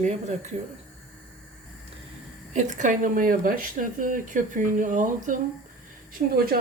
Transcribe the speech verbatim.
bırakıyorum. Et kaynamaya başladı. Köpüğünü aldım. Şimdi ocağa